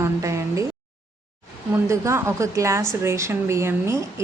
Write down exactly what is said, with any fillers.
ఉంటాయండి. ముందుగా ఒక గ్లాస్ రేషన్ బియ్యంని